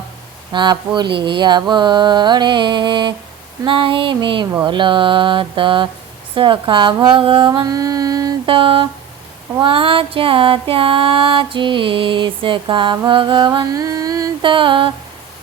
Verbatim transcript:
Apulia बळे नाही मी बोलत सखा भगवंत वाचा त्याची सखा भगवंत